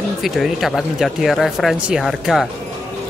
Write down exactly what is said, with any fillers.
Video ini dapat menjadi referensi harga